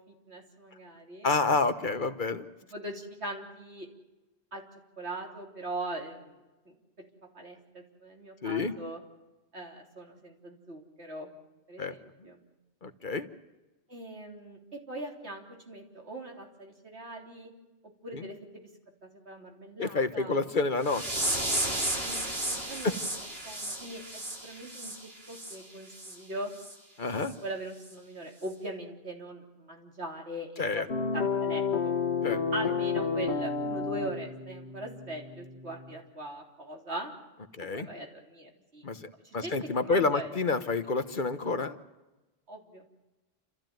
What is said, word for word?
fitness magari, Ah, ah, okay, va bene. tipo dolcificanti al cioccolato, però, ehm, mhmm, per chi fa palestra, tipo nel mio Sì. caso, ehm, sono senza zucchero, per Certo. esempio. Okay. Ehm, e poi a fianco ci metto o una tazza di cereali, oppure Mh. delle fette biscottate con la E fai fai marmellata colazione la notte. sì, sì, poi mi piace un sacco, quindi è sicuramente un trucco che consiglio a chi Ah-ah. vuole avere un sonno migliore. Ovviamente non mangiare e poi Cer buttarti a letto. cer Almeno quel uno, due ore stai ancora sveglio, ti guardi la tua cosa e poi Okay. vai a dormire, così Ma se poi c'è ma gente senti, che ma poi la comunque mattina fai colazione ancora? Ovvio.